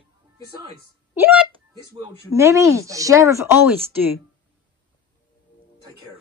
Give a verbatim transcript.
Besides, you know what? This world should maybe sheriff always do. Take care.